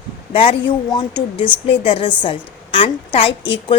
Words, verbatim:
where you want to display the result and type equal